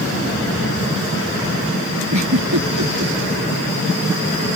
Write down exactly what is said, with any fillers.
(no speech)